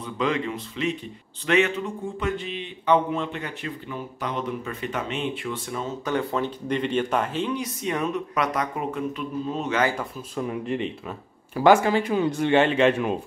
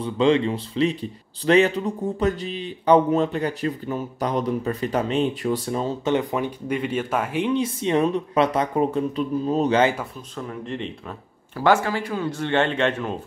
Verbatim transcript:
bugs, uns flick, isso daí é tudo culpa de algum aplicativo que não está rodando perfeitamente, ou senão um telefone que deveria estar tá reiniciando para estar tá colocando tudo no lugar e estar tá funcionando direito, né? É basicamente um desligar e ligar de novo.